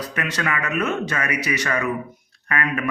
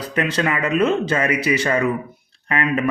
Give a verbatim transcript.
Suspension ఆర్డర్లు జారీ చేశారు. అండ్